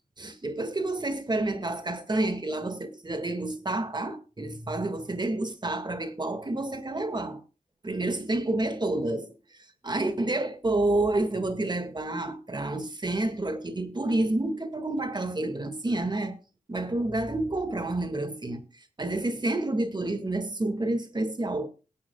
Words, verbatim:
Depois que você experimentar as castanhas, que lá você precisa degustar, tá? Eles fazem você degustar para ver qual que você quer levar. Primeiro você tem que comer todas. Aí depois eu vou te levar para um centro aqui de turismo, que é para comprar aquelas lembrancinhas, né? Vai para um lugar tem que comprar uma lembrancinha. Mas esse centro de turismo é super especial.